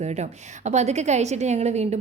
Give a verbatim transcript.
കേട്ടോ. അപ്പോൾ അതൊക്കെ കഴിച്ചിട്ട് ഞങ്ങൾ വീണ്ടും